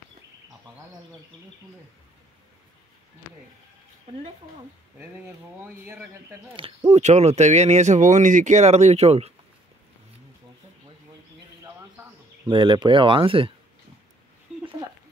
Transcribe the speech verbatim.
Apagala Alberto, no pule. Pule. Prende fogón. Prenden el fogón y hierran el ternero. Uh, Cholo, usted viene y ese fogón ni siquiera ardió, Cholo. Entonces, pues, voy a ir avanzando. Dele, pues, avance.